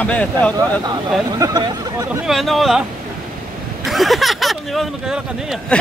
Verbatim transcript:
Este es otro, otro nivel, otro nivel, no joda. Otro nivel se me cayó la canilla.